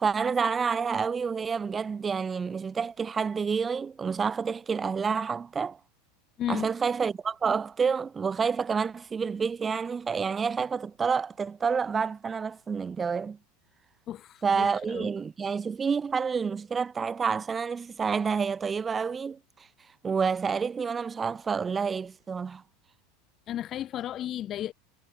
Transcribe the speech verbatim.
فانا زعلانه عليها قوي، وهي بجد يعني مش بتحكي لحد غيري، ومش عارفه تحكي لاهلها حتى، امم. عشان خايفه يضربها اكتر، وخايفه كمان تسيب البيت. يعني خ... يعني هي خايفه تتطلق تتطلق بعد سنه بس من الجواز. اوف، وحش قوي. فقولي يعني، شوفي لي حل المشكله بتاعتها، علشان انا نفسي اساعدها. هي طيبه قوي، وسالتني وانا مش عارفه اقول لها ايه بصراحه. انا خايفه رايي يضايق